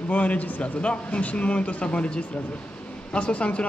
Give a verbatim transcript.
vă înregistrează, da? Cum și în momentul ăsta vă înregistrează. Asta o sancționați